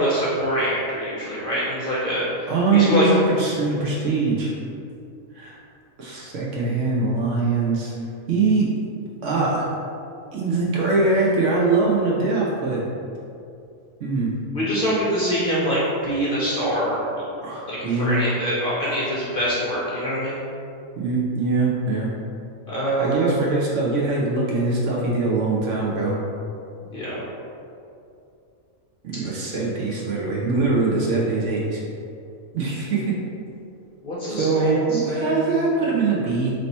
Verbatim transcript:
us a grand usually, right? And he's like a he's Oh, it's like like Extreme Prestige. Secondhand Lions. He, uh, he's a great actor. I love him to death, but hmm. we just don't get to see him like be the star like for Yeah. any of the uh, any of his best work. You know what I mean? Mm, yeah, yeah. I guess for Uh, his stuff, you had to look at his stuff he did a long time ago. yeah. In the seventies, literally. Literally the seventies, eighties. What's his So, name? uh, put him in a B.